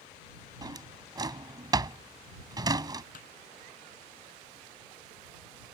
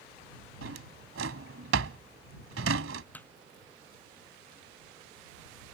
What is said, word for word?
(no speech)